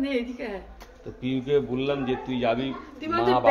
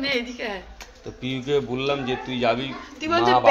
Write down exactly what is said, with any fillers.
এদিকে তো পিউকে বললাম যে তুই যাবি,